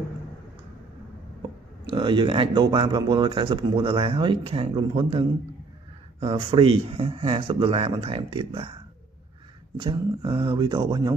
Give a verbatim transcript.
giờ ai đâu ba trăm bốn mươi cái sập bốn đô la hơi hàng gồm hốt nâng free hai sập đô la bằng thẻ một tiệt bà chẳng video bao nhóm